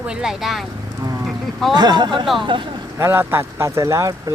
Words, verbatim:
เว้นรายได้เพราะว่าเขาทดลองแล้วเราตัดตัดเสร็จแล้ว